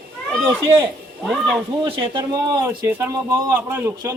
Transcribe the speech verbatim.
ડોશી હું જઉં છું ખેતરમાં ખેતરમાં બહુ આપણે નુકસાન